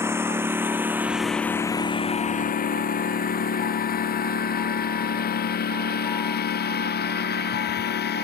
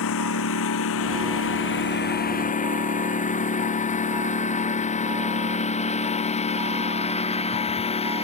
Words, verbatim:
(no speech)